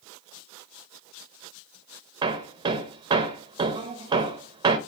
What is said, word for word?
(no speech)